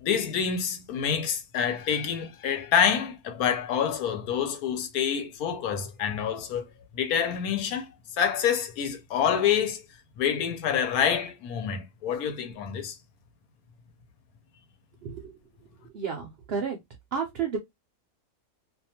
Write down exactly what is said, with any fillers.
These dreams makes uh, taking a time, but also those who stay focused and also determination. Success is always waiting for a right moment. What do you think on this? Yeah, correct. After